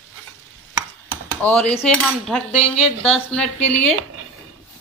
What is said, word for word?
और इसे हम ढक देंगे दस मिनट के लिए।